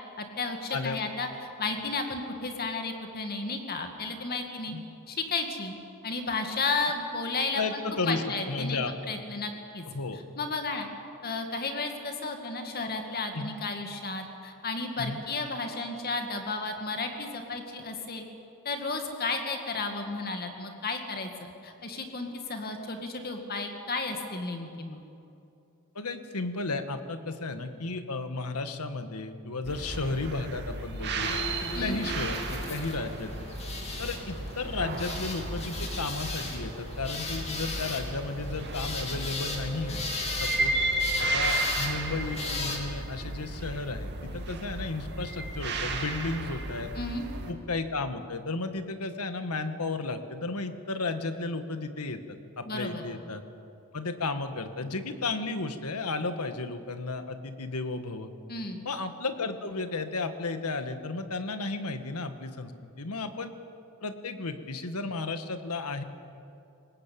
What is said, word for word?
अत्यावश्यक आहे. आता माहिती नाही आपण कुठे जाणार आहे, कुठे नाही, नाही का? आपल्याला ते माहिती नाही. शिकायची आणि भाषा बोलायला पण प्रयत्न खूप करू मजा शकतो येते, म्हणजे नाही का? आपण. प्रयत्न नक्कीच. हो. मग बघा ना, अ, काही वेळेस कसं होतं ना, शहरातल्या आधुनिक आयुष्यात आणि परकीय भाषांच्या दबावात मराठी जपायची असेल, तर रोज काय-काय करावं म्हणालात? मग काय करायचं? अशी कोणती सहज छोटे-छोटे उपाय काय असतील नेमके मग? बघा एक सिंपल आहे. आता कसं आहे ना, की अ, महाराष्ट्रामध्ये किंवा जर शहरी भागात आपण बोललो, कुठल्याही हं. शहर, कुठल्याही राज्यातील, तर इतर राज्यातले लोकं तिथे कामासाठी येतात. कारण की जर त्या राज्यामध्ये जर काम अवेलेबल नाही आहे, सपोज आता मुंबई, पुणे असे जे शहर आहेत, तिथं कसं आहे ना, इन्फ्रास्ट्रक्चर होतं, बिल्डिंग्स होत आहेत, हं. खूप काही काम होतंय. तर मग तिथे कसं आहे ना, मॅनपॉवर लागते. तर मग इतर राज्यातले लोकं तिथे येतात, आपल्या इथे बरोबर. येतात. मग ते कामं करतात, जे की चांगली गोष्ट आहे. आलं पाहिजे लोकांना, "अतिथी देवो भव." हं. मग आपलं कर्तव्य काय? ते आपल्या इथे आले, तर मग त्यांना नाही माहिती ना आपली संस्कृती. मग आपण प्रत्येक व्यक्तीशी जर महाराष्ट्रातला आहे